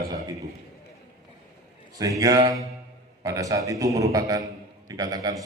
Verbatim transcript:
saat itu. Sehingga pada saat itu merupakan dikatakan